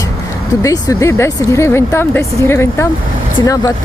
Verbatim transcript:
туди-сюди, десять гривень там, десять гривень там. Ціна батона